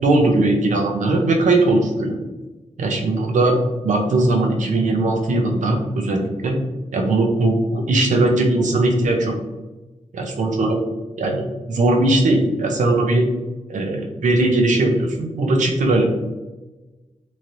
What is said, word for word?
dolduruyor ilgili alanları ve kayıt oluşturuyor. Ya şimdi burada baktığın zaman iki bin yirmi altı yılında özellikle ya bunu bu işte bence bir insana ihtiyaç yok. Yani sonuç olarak yani zor bir iş değil. Ya sen ona bir e, veri girişi yapıyorsun. O da çıktıları